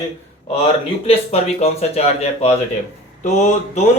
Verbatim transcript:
और न्यूक्लियस पर भी कौन सा चार्ज है, पॉजिटिव। तो दोनों